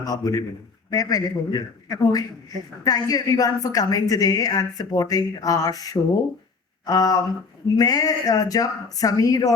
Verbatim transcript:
Yeah. Okay. Thank you everyone for coming today and supporting our show. Um, मैं जब समीर और